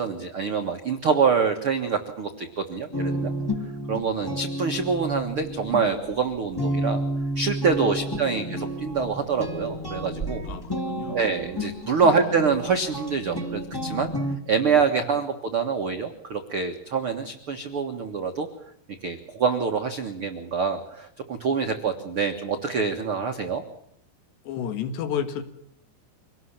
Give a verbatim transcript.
한다든지 아니면 막 인터벌 트레이닝 같은 것도 있거든요. 예를 들면 그런 거는 십 분 십오 분 하는데 정말 고강도 운동이라 쉴 때도 심장이 계속 뛴다고 하더라고요. 그래가지고 아, 네, 이제 물론 할 때는 훨씬 힘들죠. 그렇지만 애매하게 하는 것보다는 오히려 그렇게 처음에는 십 분 십오 분 정도라도 이렇게 고강도로 하시는 게 뭔가 조금 도움이 될 것 같은데 좀 어떻게 생각을 하세요? 어 인터벌 트